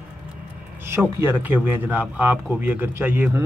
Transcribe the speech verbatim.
शौकिया रखे हुए हैं जनाब, आपको भी अगर चाहिए हों